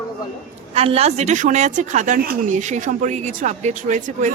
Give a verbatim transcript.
And last যেটা শোনা যাচ্ছে খাদান টু নিয়ে, সেই সম্পর্কে কিছু আপডেট রয়েছে?